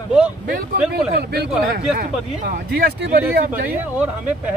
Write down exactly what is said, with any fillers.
वो बिल्कुल बिल्कुल बिल्कुल जीएसटी भरिए, जीएसटी भरिए आप जाइए और हमें